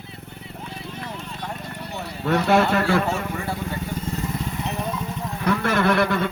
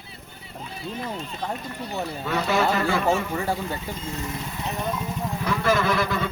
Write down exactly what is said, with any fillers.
सुंदर